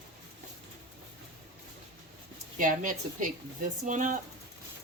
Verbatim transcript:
Yeah, I meant to pick this one up,